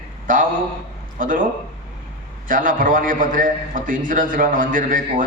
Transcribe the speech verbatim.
ತಾವು ಮೊದಲು ಚಾಲನಾ ಪರವಾನಗಿ ಪತ್ರ ಮತ್ತು ಇನ್ಶೂರೆನ್ಸ್ಗಳನ್ನು ಹೊಂದಿರಬೇಕು.